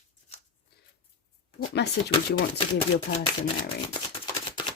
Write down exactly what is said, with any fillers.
What message would you want to give your person, Aries?